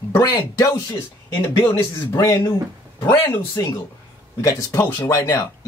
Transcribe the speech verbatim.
Brandocious in the building. This is his brand new, brand new single. We got this potion right now.